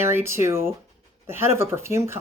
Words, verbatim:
married to the head of a perfume company.